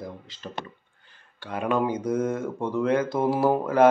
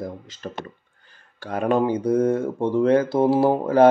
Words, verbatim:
അദ്ദേഹം ഇഷ്ടപ്പെടും. കാരണം ഇത് പൊതുവെ തോന്നുന്നു